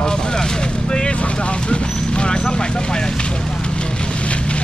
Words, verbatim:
好吃的，非常的好吃。好，来上百上百来。